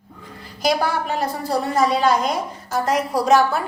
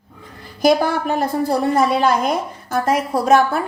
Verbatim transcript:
हे पहा आपलं लसूण सोलून झालेलं आहे. आता हे खोबरं आपण